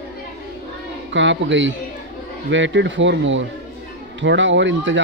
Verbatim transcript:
कांप गई। Waited for more, थोड़ा और इंतजार